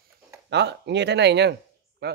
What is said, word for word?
Đó, như thế này nha. Đó,